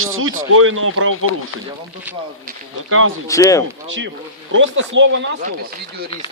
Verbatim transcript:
Суть скоєного правопорушення. Я вам доказую. Доказуйте. Чим? Чим? Просто слово на слово?